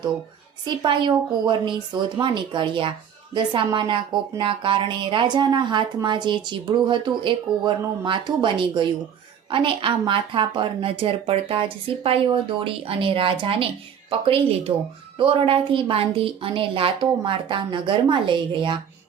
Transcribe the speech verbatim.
તો સિપાહીઓ કુંવરની શોધમાં નીકળ્યા. દશામાના કોપના કારણે રાજાના હાથમાં જે ચીબડું હતું એ કુંવરનું માથું બની ગયું અને આ માથા પર નજર પડતા જ સિપાહીઓ દોડી અને રાજાને પકડી લીધો. દોરડાથી બાંધી અને લાતો મારતા નગરમાં લઈ ગયા.